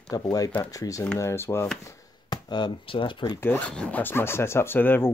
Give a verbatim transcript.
double A batteries in there as well. Um, so that's pretty good. That's my setup. So they're all